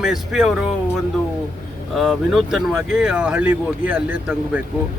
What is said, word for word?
S P ಅವರು ಒಂದು ವಿನೂತನವಾಗಿ ಹಳ್ಳಿಗೆ ಹೋಗಿ ಅಲ್ಲೇ ತಂಗಬೇಕು.